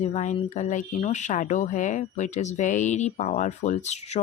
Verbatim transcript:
divine का like you know shadow है which is very powerful strong